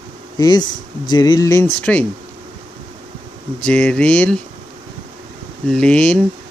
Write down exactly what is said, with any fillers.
is Jerry Lynn Strain. Jerry Lynn